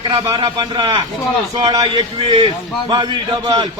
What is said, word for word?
अकरा बारा पंधरा सोळा एकवीस बावीस डबल